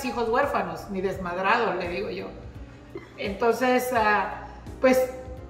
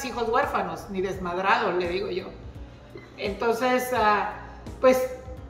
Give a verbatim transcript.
hijos huérfanos, ni desmadrados, le digo yo. Entonces, uh, pues